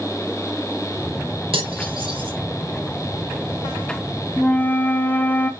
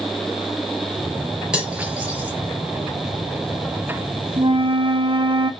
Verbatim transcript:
(no speech)